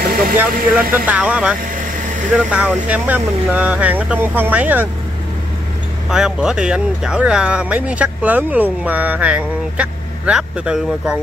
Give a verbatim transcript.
Mình cùng nhau đi lên trên tàu á bạn. Đi lên tàu mình xem mấy anh mình hàng ở trong khoang máy á. Thôi hôm bữa thì anh chở ra mấy miếng sắt lớn luôn mà hàng cắt ráp từ từ mà còn